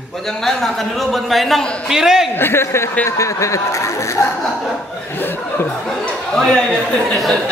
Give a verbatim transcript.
Buat yang lain makan dulu, buat Mbak Endang piring. Oh iya iya.